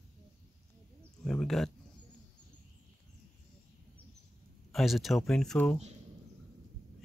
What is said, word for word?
where we got isotope info